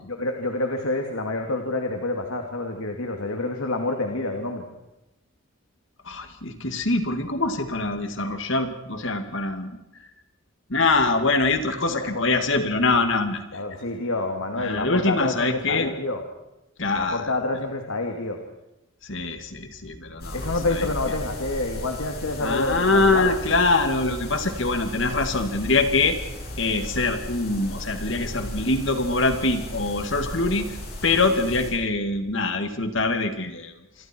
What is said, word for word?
Yo creo, yo creo que eso es la mayor tortura que te puede pasar, ¿sabes lo que quiero decir? O sea, yo creo que eso es la muerte en vida de un hombre. Ay, es que sí, porque ¿cómo haces para desarrollar, o sea, para... Nah, bueno, hay otras cosas que podía hacer, pero no, no, no. Claro, sí, tío, Manuel. La, la última, ¿sabes qué? La puerta de atrás siempre está ahí, tío. Sí, sí, sí, pero no. Eso no te dice que no lo tengas, ¿eh? Igual tienes que desarrollar. Ah, claro, lo que pasa es que, bueno, tenés razón, tendría que eh, ser un, o sea, tendría que ser lindo como Brad Pitt o George Clooney, pero tendría que, nada, disfrutar de que